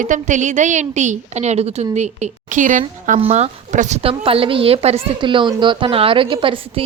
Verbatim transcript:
ఫలితం తెలీదా ఏంటి అని అడుగుతుంది. కిరణ్, అమ్మ ప్రస్తుతం పల్లవి ఏ పరిస్థితుల్లో ఉందో, తన ఆరోగ్య పరిస్థితి